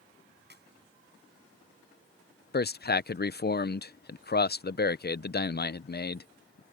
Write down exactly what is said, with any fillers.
First pack had reformed, had crossed the barricade the dynamite had made.